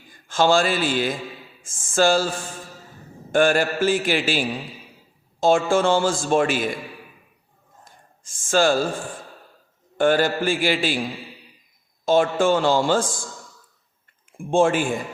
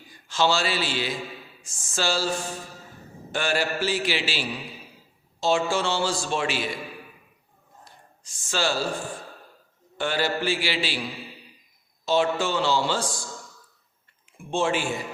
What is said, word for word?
हमारे लिए self replicating autonomous body है। सेल्फ रेप्लिकेटिंग ऑटोनॉमस बॉडी है।